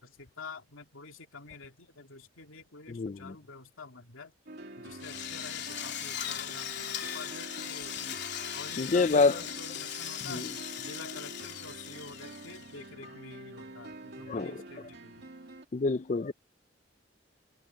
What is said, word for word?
अस्थिरता में थोड़ी सी कमी रहती है, तो इसके लिए कोई एक हम्म, सुचारू व्यवस्था बन जाए जिससे अच्छे रहे तो काफी अच्छा रहेगा। उपाध्यक्ष के लिए उसमें और इसका ये एक बात। जो इलेक्शन होता है हम्म, जिला कलेक्टर के और सीओ के देख रेख में ही होता है, जो हाँ, बड़ी स्टेट है। बिल्कुल।